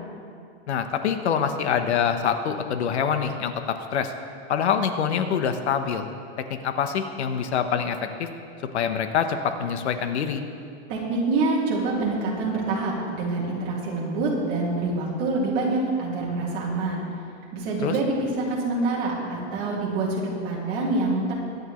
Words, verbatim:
Nah, tapi kalau masih ada satu atau dua hewan nih yang tetap stres, padahal lingkungannya tuh udah stabil, teknik apa sih yang bisa paling efektif supaya mereka cepat menyesuaikan diri? Tekniknya coba pendekatan bertahap dengan interaksi lembut dan beri waktu lebih banyak agar merasa aman. Bisa juga Terus? dipisahkan sementara atau dibuat sudut pandang yang